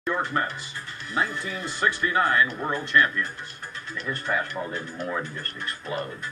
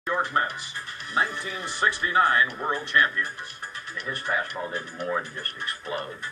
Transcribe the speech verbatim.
New York Mets, nineteen sixty-nine world champions. His fastball did more than just explode.